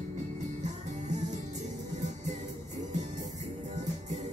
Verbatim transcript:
(no speech)